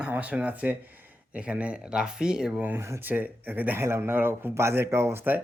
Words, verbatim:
আমার সঙ্গে আছে এখানে রাফি এবং হচ্ছে ওকে দেখালাম না, ওরা খুব বাজে একটা অবস্থায়।